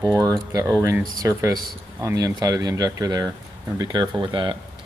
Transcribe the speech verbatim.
for the O-ring surface on the inside of the injector there. And be careful with that.